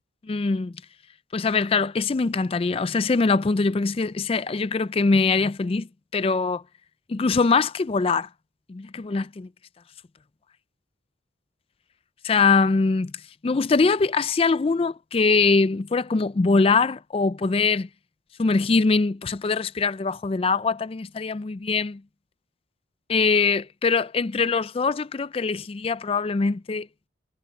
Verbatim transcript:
Mm, pues a ver, claro, ese me encantaría. O sea, ese me lo apunto yo, porque es que ese yo creo que me haría feliz, pero incluso más que volar. Y mira que volar tiene que estar súper guay. O sea, mm, me gustaría vi- así alguno que fuera como volar o poder sumergirme, en- o sea, poder respirar debajo del agua también estaría muy bien. Eh, pero entre los dos yo creo que elegiría probablemente.